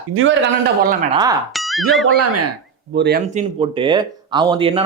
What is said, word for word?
இதுவே கண்டென்ட்டா போடலாமேடா, இதுவே போடலாமே. ஒரு எம்சின்னு போட்டு அவன் வந்து என்ன